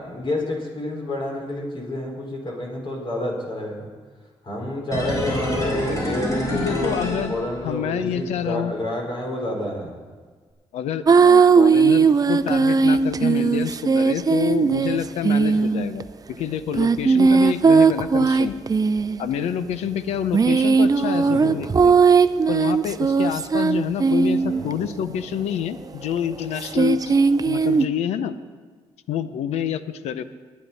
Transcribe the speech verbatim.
Guest experience बढ़ाने के लिए चीज़ें हैं, कुछ ये करेंगे तो ज़्यादा अच्छा रहेगा। हम चाह रहे हैं देखो अगर फॉरेन हम जो मैं ये विजिट चाह रहा हूँ, ग्राहक आए वो ज़्यादा है। अगर While we फॉरेनर्स को were टारगेट ना going करके हम to इंडियंस को करें तो visit मुझे this लगता है मैनेज हो जाएगा, king, क्योंकि देखो but लोकेशन का भी एक never रहेगा ना quite कंस्ट्रेंट। did. अब मेरे लोकेशन पे क्या है, लोकेशन तो Made अच्छा है ऐसा our बोलने के लिए, पर वहाँ appointment पे so उसके आसपास जो है ना कोई भी ऐसा something टूरिस्ट लोकेशन नहीं है जो इंटरनेशनल getting मतलब जो in ये है ना वो घूमे या कुछ करे।